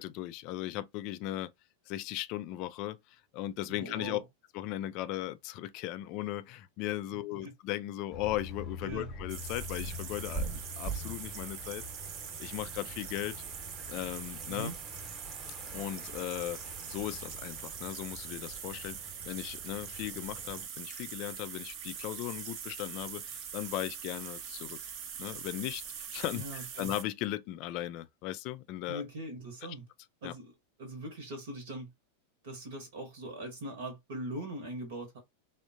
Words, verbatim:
durch. Also, ich habe wirklich 'ne sechzig-Stunden-Woche und deswegen kann ich auch Wow. das Wochenende grade zurückkehren, ohne mir so Okay. zu denken so: „Oh, ich ver vergeude meine Zeit“, weil ich vergeude a absolut nicht meine Zeit. Ich mache grad viel Geld, ähm, ne? Mhm. Und, äh, so ist das einfach, ne? So musst du dir das vorstellen. Wenn ich, ne, viel gemacht habe, wenn ich viel gelernt habe, wenn ich die Klausuren gut bestanden habe, dann weiche ich gerne zurück, ne? Wenn nicht, dann Ja, dann okay. habe ich gelitten alleine, weißt du, in der Okay, in der interessant. Stadt, ja. Also also wirklich, dass du dich dann dass du das auch so als 'ne Art Belohnung eingebaut ha